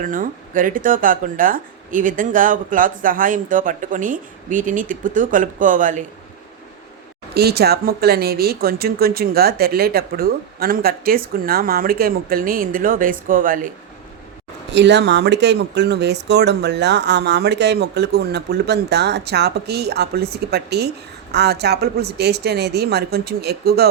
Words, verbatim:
గరిటితో కాకుండా ఈ విధంగా ఒక క్లాత్ సహాయంతో పట్టుకొని వీటిని తిప్పుతూ కలుపుకోవాలి. ఈ చేప ముక్కలు అనేవి కొంచెం కొంచెంగా తెరలేటప్పుడు మనం కట్ చేసుకున్న మామిడికాయ ముక్కల్ని ఇందులో వేసుకోవాలి. ఇలా మామిడికాయ ముక్కలను వేసుకోవడం వల్ల ఆ మామిడికాయ ముక్కలకు ఉన్న పులుపంతా చేపకి ఆ పులుసుకి పట్టి ఆ చేపల పులుసు టేస్ట్ అనేది మరి కొంచెం ఎక్కువగా